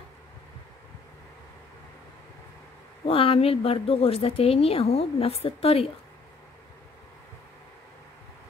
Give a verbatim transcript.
وهعمل برضو غرزة تاني اهو بنفس الطريقة.